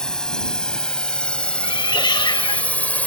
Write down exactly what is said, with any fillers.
(no speech)